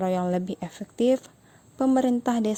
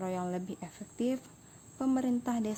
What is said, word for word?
yang lebih efektif, pemerintah desa